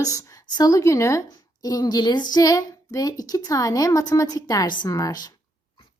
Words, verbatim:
Salı günü İngilizce ve iki tane matematik dersim var.